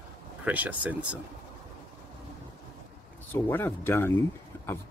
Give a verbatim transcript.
pressure sensor. So what I've done, I've